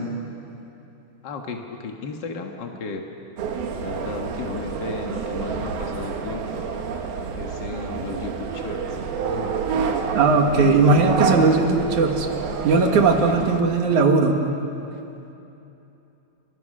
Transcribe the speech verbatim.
Ah, okey, okey. Instagram, aunque ahorita últimamente lo que más me ha pasado con es en los YouTube Shorts. Ah, ok. Imagino que son los YouTube Shorts. Yo lo que más paso tiempo es en el laburo.